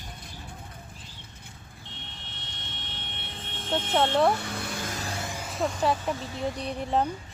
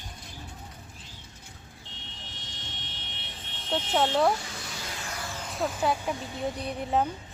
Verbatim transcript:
তো চলো ছোট্ট একটা ভিডিও দিয়ে দিলাম।